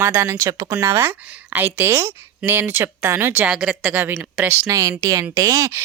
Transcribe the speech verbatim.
సమాధానం చెప్పుకున్నావా? అయితే నేను చెప్తాను, జాగ్రత్తగా విను. ప్రశ్న ఏంటి అంటే,